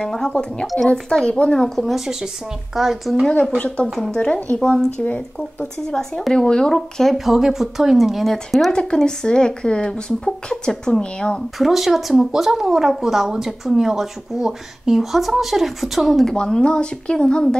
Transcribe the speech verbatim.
진행을 하거든요. 얘네들 딱 이번에만 구매하실 수 있으니까 눈여겨보셨던 분들은 이번 기회에 꼭 놓치지 마세요. 그리고 이렇게 벽에 붙어있는 얘네들 리얼테크닉스의 그 무슨 포켓 제품이에요. 브러쉬 같은 거 꽂아놓으라고 나온 제품이어가지고 이 화장실에 붙여놓는 게 맞나 싶기는 한데